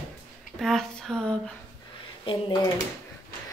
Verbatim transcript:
bathtub, and then